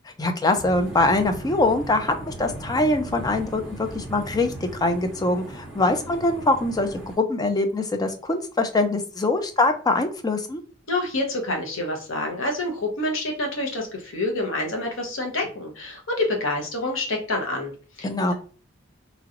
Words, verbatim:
Ja, klasse. Und bei einer Führung, da hat mich das Teilen von Eindrücken wirklich mal richtig reingezogen. Weiß man denn, warum solche Gruppenerlebnisse das Kunstverständnis so stark beeinflussen? Auch hierzu kann ich dir was sagen. Also in Gruppen entsteht natürlich das Gefühl, gemeinsam etwas zu entdecken. Und die Begeisterung steckt dann an. Genau.